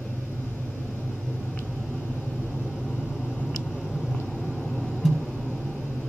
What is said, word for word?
(no speech)